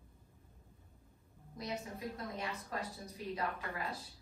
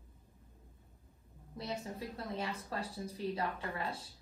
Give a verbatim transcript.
We have some frequently asked questions for you, Doctor Rush.